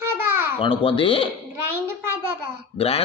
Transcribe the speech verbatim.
Father. Kono kuanti? Grandfather. Grand